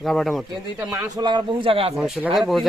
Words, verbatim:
গাবাটা মতো কিন্তু এটা মাংস লাগার বহু জায়গা আছে মাংস লাগার বহু